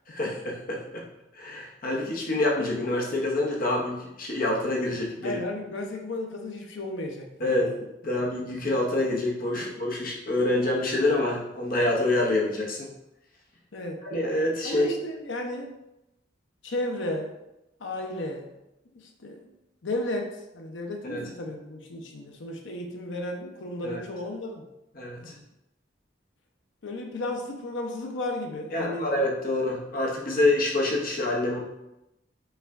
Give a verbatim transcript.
Hâlbuki hiçbirini yapmayacak. Üniversiteyi kazanınca daha büyük şey altına girecek Aynen, bir hani, üniversiteyi kazanınca hiçbir şey olmayacak. Evet, daha büyük yükün altına girecek. Boş boş iş öğreneceğin bir şeyler ama onu da hayatına uyarlayamayacaksın. Evet. Yani, evet, Ama şey işte yani çevre, aile, işte devlet, hani devlet de Evet. tabii bu işin içinde. Sonuçta eğitimi veren kurumların çoğu Evet. onların. Evet. Böyle bir plansızlık, programsızlık var gibi. Yani Yani var, evet, doğru. Artık bize iş başa düştü annem